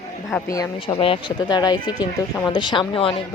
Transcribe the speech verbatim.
ভাবি আমি সবাই একসাথে দাঁড়াইছি, কিন্তু আমাদের সামনে অনেক